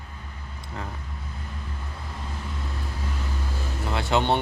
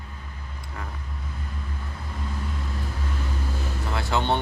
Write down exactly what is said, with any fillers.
มาชม